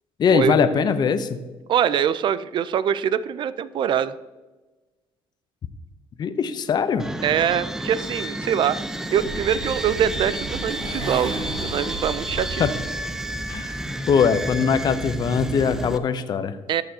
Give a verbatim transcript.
E aí, vale Foi. a pena ver esse? Olha, eu só, eu só gostei da primeira temporada. Vixe, sério? É, porque assim, sei lá. Eu, primeiro que eu, eu detesto o personagem principal. O personagem principal é muito chatinho. Pô, é, quando não é cativante, acaba com a história. É,